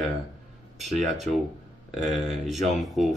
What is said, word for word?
przyjaciół, ziomków,